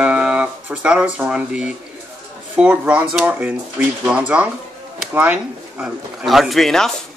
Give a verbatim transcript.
Uh, for starters, we're on the four bronzor and three bronzong line. Uh, Are three enough?